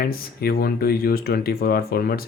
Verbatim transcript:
Friends, you want to use twenty-four hour formats